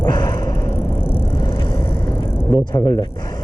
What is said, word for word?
너 작을 났다.